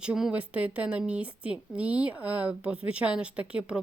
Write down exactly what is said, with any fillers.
чому ви стоїте на місці. І, звичайно ж таки, про